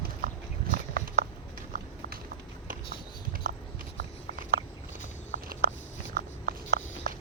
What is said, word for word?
(no speech)